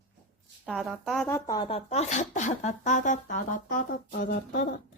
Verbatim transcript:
따다따다따다따다따다따다따다따다따다